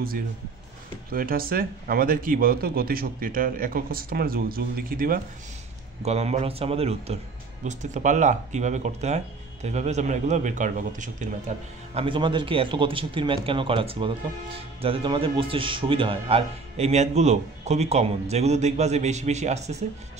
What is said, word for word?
Zero. তো এটা হচ্ছে আমাদের কি বলতো গতিশক্তি, এটার একক হচ্ছে তোমার জুল, জুল লিখে দিবা, গ নম্বর হচ্ছে আমাদের উত্তর। বুঝতে তো পারলা কীভাবে করতে হয়? তো এইভাবে তোমরা এগুলো বের করবা গতিশক্তির ম্যাথ। আর আমি তোমাদেরকে এত গতিশক্তির ম্যাথ কেন করাচ্ছি বলো তো? যাতে তোমাদের বুঝতে সুবিধা হয়। আর এই ম্যাথগুলো খুবই কমন, যেগুলো দেখবা যে বেশি বেশি আসতেছে